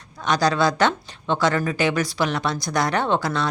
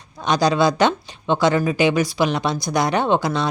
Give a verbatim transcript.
ఆ తర్వాత ఒక రెండు టేబుల్ స్పూన్ల పంచదార, ఒక నాలుగు